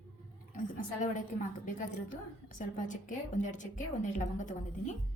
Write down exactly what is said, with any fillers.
ಮಸಾಲೆ ಒಡೆಯೋಕ್ಕೆ ಮಾಕ್ ಬೇಕಾಗಿರೋದು ಸ್ವಲ್ಪ ಚಕ್ಕೆ, ಒಂದೆರಡು ಚಕ್ಕೆ, ಒಂದೆರಡು ಲವಂಗ ತೊಗೊಂಡಿದ್ದೀನಿ.